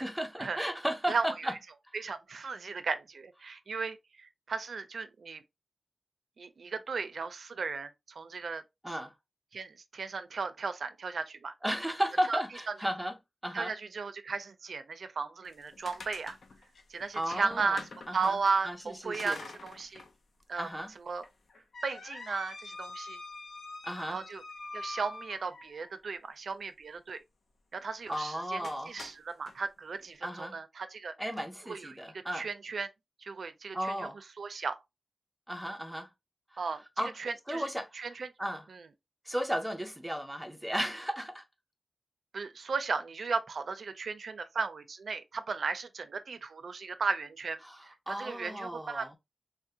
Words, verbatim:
让我有一种非常刺激的感觉，因为它是就你一一个队，然后四个人从这个嗯，天天上跳跳伞跳下去嘛，跳到地上就啊哈，啊跳下哈，去之后就开始捡那些房子里面的装备啊，捡那些枪啊、哦，什么啊哈，刀啊、啊，是头盔啊这是是，些东西，嗯，啊哈，什么倍镜啊这些东西，啊哈，然后就要消灭到别的队嘛，消灭别的队。然后它是有时间计哦，时的嘛，它隔几啊哈，分钟呢，它这个哎，蛮刺会有一激的，个嗯，圈圈，就会这个圈圈会哦，缩小。啊哈，啊哈，哦，这个哦，圈就是所以我想圈圈，嗯，嗯，缩小之后你就死掉了吗？还是怎样？不是缩小，你就要跑到这个圈圈的范围之内。它本来是整个地图都是一个大圆圈，然后这个圆圈会慢慢哦，